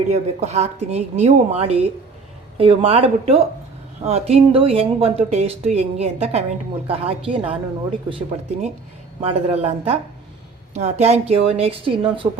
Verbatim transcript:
Video ಬೇಕು ಹಾಕ್ತೀನಿ. ಈಗ ನೀವು ಮಾಡಿ ಇವು ಮಾಡಿಬಿಟ್ಟು ತಿಂದು ಹೆಂಗೆ ಬಂತು ಟೇಸ್ಟು ಹೆಂಗೆ ಅಂತ ಕಮೆಂಟ್ ಮೂಲಕ ಹಾಕಿ ನಾನು ನೋಡಿ ಖುಷಿ ಪಡ್ತೀನಿ ಮಾಡಿದ್ರಲ್ಲ ಅಂತ. Thank you. ನೆಕ್ಸ್ಟ್ ಇನ್ನೊಂದು ಸೂಪರ್